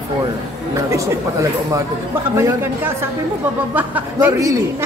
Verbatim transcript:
four na gusto ko pa talaga umagod. Baka balikan ka, sabi mo bababa. No, really.